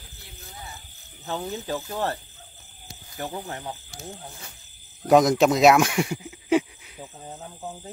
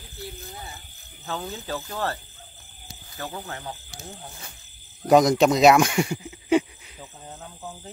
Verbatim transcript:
Không dính chuột chú ơi. Chuột lúc này một cũng không. Con gần trăm gram. Chuột này năm con tí.